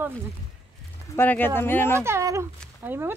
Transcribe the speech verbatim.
Para que también no. A mí me gusta.